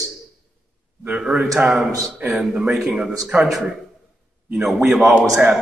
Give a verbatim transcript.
the early times in the making of this country, you know, we have always had